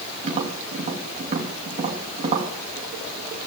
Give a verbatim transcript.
(no speech)